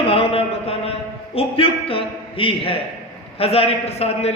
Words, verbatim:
भावना बताना उपयुक्त ही है। हजारी प्रसाद ने